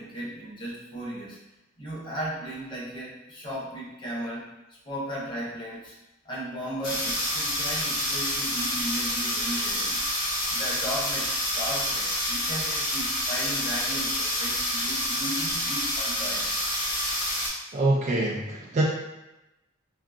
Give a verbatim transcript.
decade in just four years. You add blink like a shop with camel, Spoker dry cleans, and bomber expression equation immediately immediately. The doglet, doglet, you can see tiny nagging effects you really feel on. Okay. The